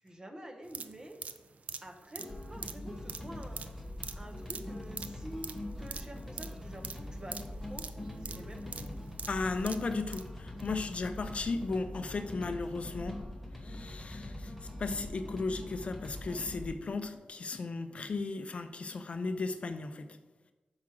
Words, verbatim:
Je suis jamais allée, mais après, j'ai pas l'impression que ce soit un, un truc euh, si peu cher que ça, parce que j'ai l'impression que tu vas à France, c'est les mêmes. Ah non, pas du tout. Moi, je suis déjà partie. Bon, en fait, malheureusement, c'est pas si écologique que ça, parce que c'est des plantes qui sont pris, enfin, qui sont ramenées d'Espagne, en fait.